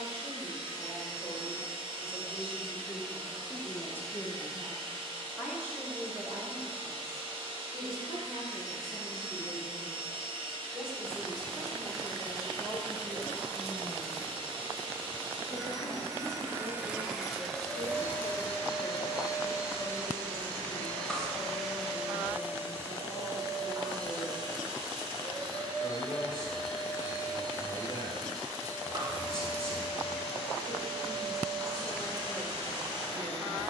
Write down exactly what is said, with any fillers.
I assure you that I am the cause. It is quite natural for someone to be waiting, just as it is quite natural that I should walk into your community. But the thing is,